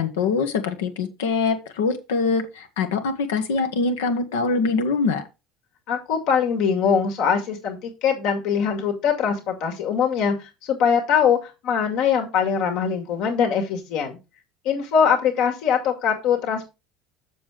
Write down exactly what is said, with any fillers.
Tentu seperti tiket, rute, atau aplikasi yang ingin kamu tahu lebih dulu nggak? Aku paling bingung soal sistem tiket dan pilihan rute transportasi umumnya, supaya tahu mana yang paling ramah lingkungan dan efisien. Info aplikasi atau kartu transportasi